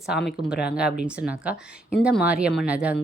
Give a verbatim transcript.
சாமி கும்பிட்றாங்க அப்படின்னு சொன்னாக்கா இந்த மாரியம்மன் அது அங்கே